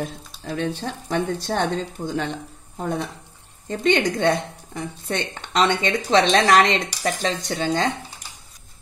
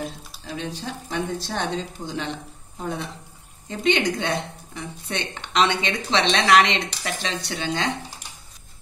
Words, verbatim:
அப்படி இருந்துச்சா வந்துச்சா அதுவே போதும் நல்லா. அவ்வளோதான். எப்படி எடுக்கிற? சரி, அவனுக்கு எடுக்க வரல, நானே எடுத்து தட்டில் வச்சிடுறேங்க.